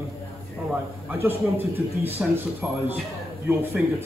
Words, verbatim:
All right, I just wanted to desensitize your fingertips.